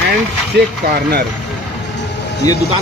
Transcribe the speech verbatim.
handshake corner, ये दुकान